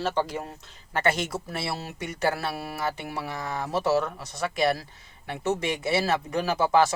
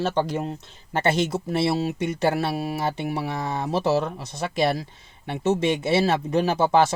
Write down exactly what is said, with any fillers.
na pag yung nakahigop na yung filter ng ating mga motor o sasakyan ng tubig, ayun na, doon na papasok